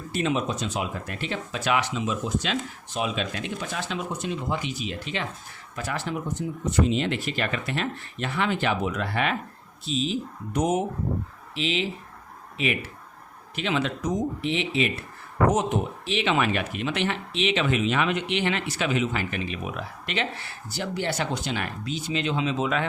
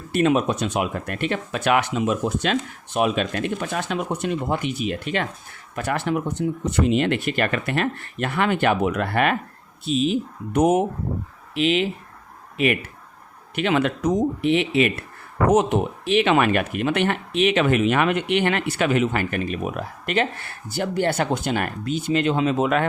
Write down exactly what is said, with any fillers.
Fifty number question solve करते हैं, ठीक है। पचास नंबर क्वेश्चन सॉल्व करते हैं। देखिए पचास नंबर क्वेश्चन भी बहुत ईजी है, ठीक है। पचास नंबर क्वेश्चन में कुछ भी नहीं है। देखिए क्या करते हैं, यहाँ में क्या बोल रहा है कि दो ए एट, ठीक है, मतलब टू ए एट हो तो ए का मान ज्ञात कीजिए। मतलब यहाँ ए का वैल्यू, यहाँ में जो ए है ना इसका वैल्यू फाइंड करने के लिए बोल रहा है, ठीक है। जब भी ऐसा क्वेश्चन आए बीच में जो हमें बोल रहा है